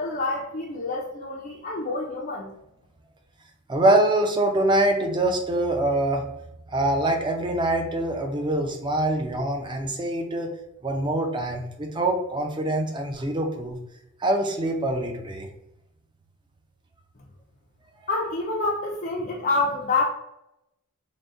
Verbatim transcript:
Life feel less lonely and more human. Well, so tonight, just uh, uh, uh, like every night, uh, we will smile, yawn, and say it uh, one more time without confidence and zero proof. I will sleep early today. And even after saying it out, that